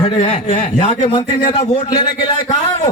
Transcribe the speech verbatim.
खड़े हैं। यहाँ के मंत्री नेता वोट लेने के लिए कहाँ है वो?